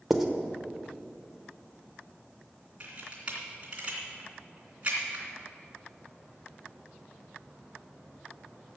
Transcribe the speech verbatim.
(no speech)